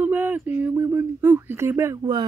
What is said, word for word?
back. Oh, he came back. Wow.